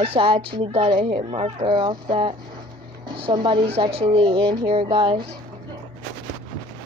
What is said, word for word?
So I actually got a hit marker off that. Somebody's actually in here, guys.